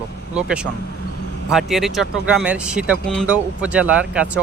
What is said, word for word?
location Bhatiary চট্টগ্রামের সীতাকুণ্ড উপজেলার কাছে